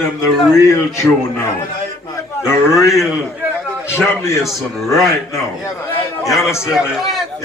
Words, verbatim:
them the real tune now. The real Jamaican right now. You understand me?